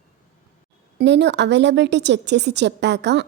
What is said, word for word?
నేను availability check చేసి చెప్పాక